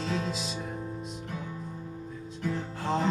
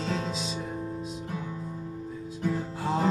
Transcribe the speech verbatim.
pieces of this heart.